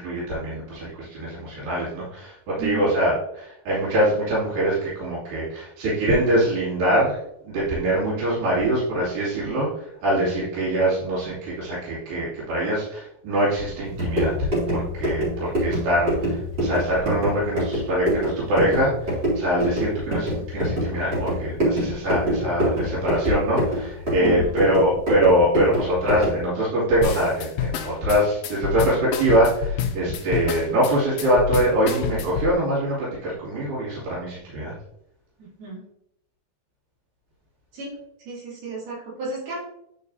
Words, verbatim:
incluye también, pues hay cuestiones emocionales, ¿no? Pero te digo, o sea, hay muchas, muchas mujeres que como que se quieren deslindar de tener muchos maridos, por así decirlo, al decir que ellas no sé, que, o sea, que, que, que para ellas no existe intimidad, porque, porque estar, o sea, estar con un hombre que no es tu pareja, que no es tu pareja, o sea, al decir tú que no es, que no es intimidad, como que haces esa, esa separación, ¿no? Eh, pero, pero, pero pues otras, en otros contextos, o sea, en, en otras, desde otra perspectiva, este, no, pues este vato hoy me cogió, nomás vino a platicar conmigo y eso para mí es intimidad. Ujú. Sí, sí, sí, sí, exacto. Pues es que